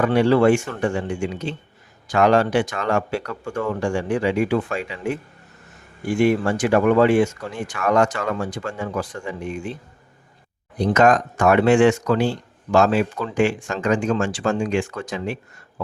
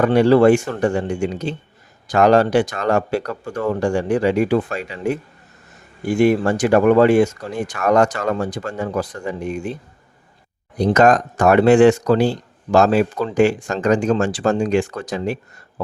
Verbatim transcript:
ఆరు నెలలు వయసు ఉంటుందండి దీనికి. చాలా అంటే చాలా పికప్తో ఉంటుందండి, రెడీ టు ఫైట్ అండి. ఇది మంచి డబుల్ బాడీ వేసుకొని చాలా చాలా మంచి పందానికి వస్తుందండి. ఇది ఇంకా తాడు మీద వేసుకొని బాగా మేపుకుంటే సంక్రాంతికి మంచి పందెంకి వేసుకోవచ్చండి.